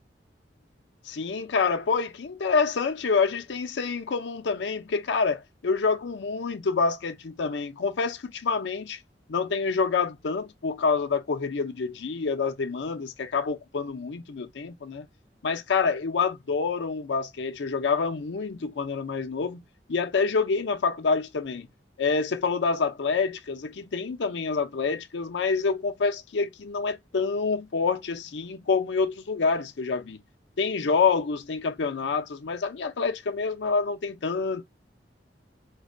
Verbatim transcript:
Sim, cara, pô, e que interessante, a gente tem isso aí em comum também, porque, cara, eu jogo muito basquete também. Confesso que ultimamente não tenho jogado tanto por causa da correria do dia a dia, das demandas que acabam ocupando muito meu tempo, né? Mas, cara, eu adoro um basquete, eu jogava muito quando era mais novo e até joguei na faculdade também. É, você falou das atléticas, aqui tem também as atléticas, mas eu confesso que aqui não é tão forte assim como em outros lugares que eu já vi. Tem jogos, tem campeonatos, mas a minha Atlética mesmo, ela não tem tanto.